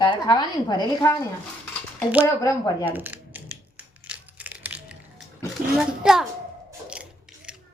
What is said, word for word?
તારે ખાવાની ને ભરેલી ખાવાની આ ઉપર ઉપર ભરી આલું મસ્ત